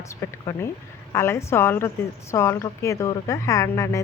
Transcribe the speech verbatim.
పెట్టుకొని అలాగే షోల్డర్ షోల్డర్కి ఎదురుగా హ్యాండ్ అనేది